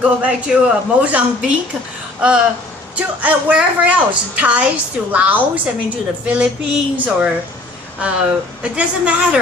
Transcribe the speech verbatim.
Go back to uh, Mozambique, uh, to uh, wherever else, ties to Laos, I mean to the Philippines, or uh, it doesn't matter.